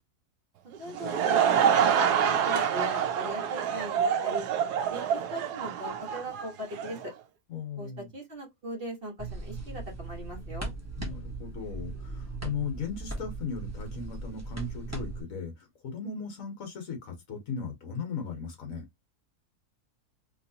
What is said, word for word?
効果的です。こうした小さな工夫で参加者の意識が高まりますよ。なるほど。あの現地スタッフによる体験型の環境教育で子どもも参加しやすい活動っていうのはどんなものがありますかね？